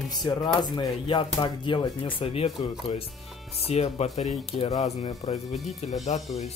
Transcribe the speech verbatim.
все разные, я так делать не советую, то есть все батарейки разные производителя, да, то есть